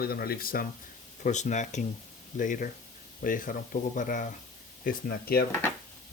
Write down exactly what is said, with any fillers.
We're gonna leave some for snacking later. Voy a dejar un poco para snackear